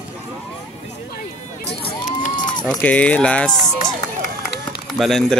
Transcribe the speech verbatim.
Okay, last Balendre.